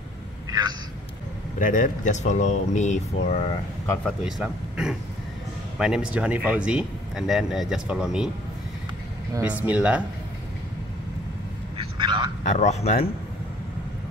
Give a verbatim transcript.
Yes. Brother, just follow me for convert to Islam. My name is Johani Fauzi, and then uh, just follow me. Uh. Bismillah. Bismillah. Ar-Rahman.